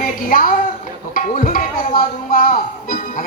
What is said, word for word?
किया तो फूल में करवा दूंगा।